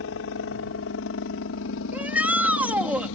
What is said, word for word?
No!